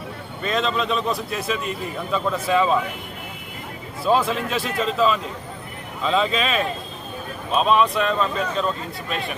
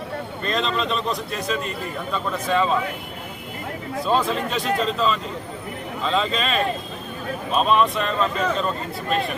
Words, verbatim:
పేద ప్రజల కోసం చేసేది ఇది అంతా కూడా సేవ. సోషల్ ఇంజస్టిస్ జరుగుతూ ఉంది. అలాగే బాబాసాహెబ్ అంబేద్కర్ ఒక ఇన్స్పిరేషన్.